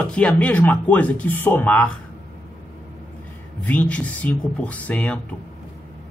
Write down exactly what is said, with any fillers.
aqui é a mesma coisa que somar vinte e cinco por cento.